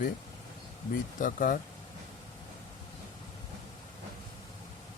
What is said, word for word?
বৃত্তাকার